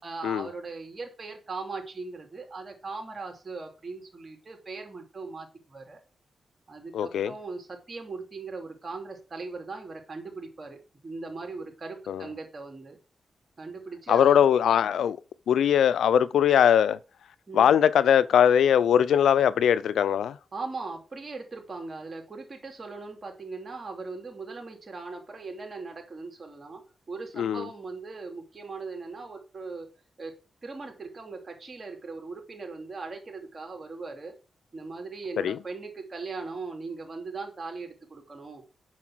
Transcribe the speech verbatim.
அ ம். அவரோட இயற்பெயர் காமாட்சிங்கிறது. அத காமராசு அப்படின்னு சொல்லிட்டு பெயர் மட்டும் மாத்திக்குவாரு. ஓகே. அதுக்கப்புறம் சத்தியமூர்த்திங்கிற ஒரு காங்கிரஸ் தலைவர் தான் இவர கண்டுபிடிப்பாரு. இந்த மாரி ஒரு கருப்பு அ. தங்கத்த வந்து கண்டுபிடிச்சு அவரோட அது உ அ உரிய அவருக்குரிய ம். வாழ்ந்த கத கதைய ஒரிஜினலாவே அப்படியே எடுத்திருக்காங்களா? ஆமா. அப்படியே எடுத்திருப்பாங்க. அதுல குறிப்பிட்டு சொல்லணும்னு பார்த்தீங்கன்னா, அவர் வந்து முதலமைச்சர் ஆனப்புறம் என்னென்ன நடக்குதுன்னு சொல்லலாம். ஒரு ம். சம்பவம் வந்து முக்கியமானது என்னன்னா, ஒரு அ திருமணத்திற்கு அவங்க கட்சியில இருக்கிற ஒரு உறுப்பினர் வந்து அழைக்கிறதுக்காக வருவாரு. இந்த மாதிரி என்னோட சரி. பெண்ணுக்கு கல்யாணம். நீங்க வந்து தான் தாலி எடுத்து குடுக்கணும்.